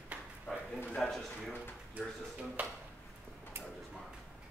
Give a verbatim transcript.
Right, and was that just you, your system? No, just mine.